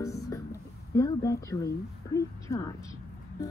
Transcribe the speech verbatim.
Low battery, please charge.